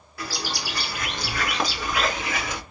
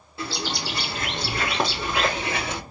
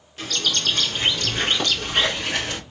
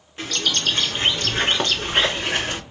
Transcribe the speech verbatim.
(no speech)